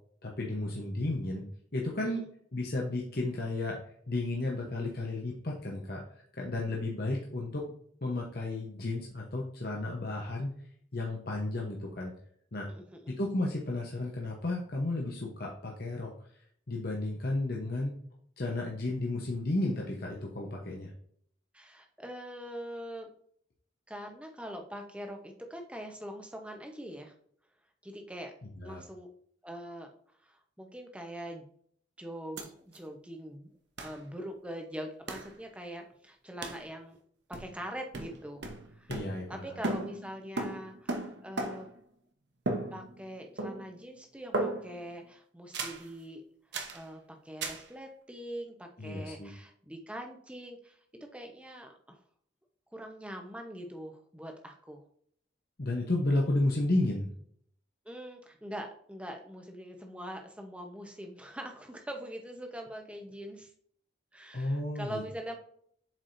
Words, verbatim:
Tapi di musim dingin, itu kan bisa bikin kayak dinginnya berkali-kali lipat kan, Kak. Kak, dan lebih baik untuk memakai jeans atau celana bahan yang panjang gitu kan. Nah, Mhm mhm. itu aku masih penasaran kenapa kamu lebih suka pakai rok dibandingkan dengan celana jeans di musim dingin tapi, Kak, itu kamu pakainya? Eee, karena kalau pakai rok itu kan kayak selongsongan aja ya. Jadi kayak Iya. langsung, eee, mungkin kayak jog jogging, eee, brook, eee, jog maksudnya kayak celana yang pakai karet gitu. Iya iya, Tapi benar. kalau misalnya, eee, pakai celana jeans itu yang pakai musti di eee, pakai resleting, Iya pakai sih. dikancing, itu kayaknya kurang nyaman gitu buat aku. Dan itu berlaku di musim dingin? Mmm, enggak enggak musim dingin, semua semua musim. Aku nggak begitu suka pakai jeans. Oh, Kalau gitu. misalnya